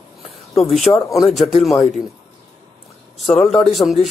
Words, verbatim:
તો વિશાળ અને જટિલ માહિતીને સરળતાથી સમજી